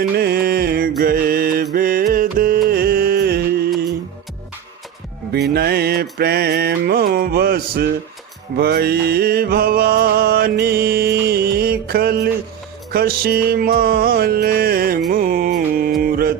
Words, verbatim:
गए बेदेही विनय प्रेम बस भई भवानी खल खशी माले मूरत